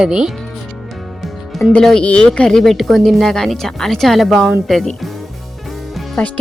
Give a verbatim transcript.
అది అందులో ఏ కర్రీ పెట్టుకొని తిన్నా కానీ చాలా చాలా బాగుంటుంది. ఫస్ట్